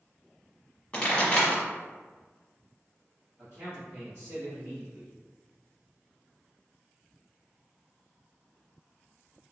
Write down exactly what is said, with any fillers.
A counterpane set in immediately.